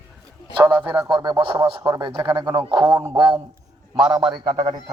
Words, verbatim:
চলাফেরা করবে, বসবাস করবে, যেখানে কোনো খুন, গুম, মারামারি, কাটাকাটি